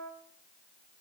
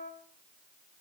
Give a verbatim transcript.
(no speech)